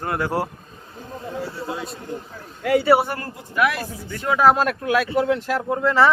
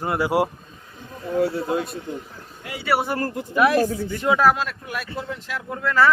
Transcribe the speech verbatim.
শুনো দেখো ওই যে দই শুধু এইটা কথা মুখ ভিডিওটা আমার একটু লাইক করবেন শেয়ার করবেন। হ্যাঁ